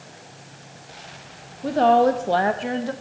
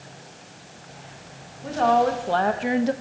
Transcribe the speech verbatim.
With all its laughter and